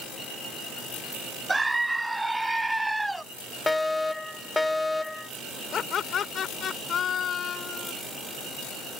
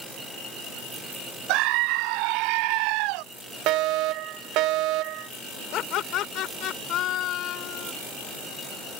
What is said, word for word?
(no speech)